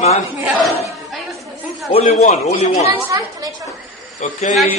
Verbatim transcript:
Man. Only one, only one. Okay.